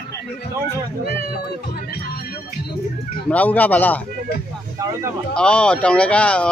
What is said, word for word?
Mà đâu ra bà là? Ồ, trồng ra ra